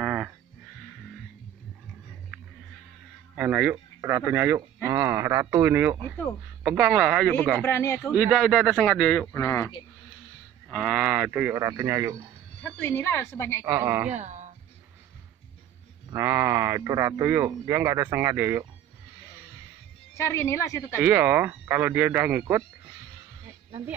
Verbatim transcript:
Nah. Mana yuk, ratunya yuk. Nah, ratu ini yuk. Itu. Pegang lah, ayo pegang. Ida, Ida ada sengat dia yuk. Nah. Ah, itu yuk ratunya yuk. Satu inilah sebanyak itu. Uh -uh. Ya. Nah, itu ratu yuk. Dia nggak ada sengat dia yuk. Cari inilah situ tadi. Iya, kalau dia udah ngikut. Nanti